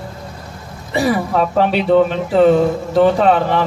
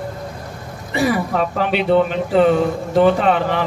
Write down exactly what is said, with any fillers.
ਆਪਾਂ ਵੀ दो मिनट दो धारना